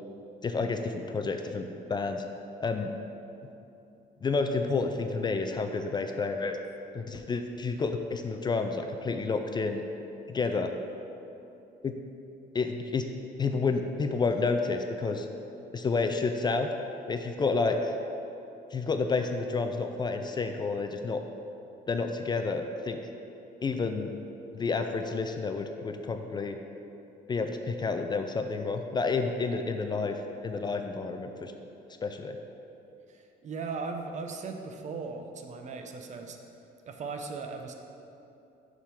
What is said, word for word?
different, I guess, different projects, different bands. Um, the most important thing for me is how good the bass player is. Because if you've got the bass and the drums like completely locked in together, it, it is people wouldn't people won't notice because it's the way it should sound. But if you've got like if you've got the bass and the drums not quite in sync, or they're just not they're not together, I think even the average listener would would probably be able to pick out that there was something wrong. That in in in the live in the live environment, for especially. Yeah, I've I've said before to my mates, I said, if I to ever